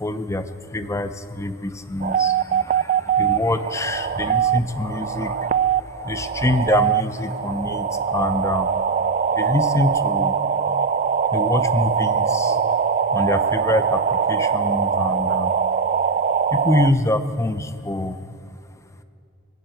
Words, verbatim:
follow their favorite celebrities. They watch, they listen to music, they stream their music on it, and um, they listen to, they watch movies on their favorite applications, and um, people use their phones for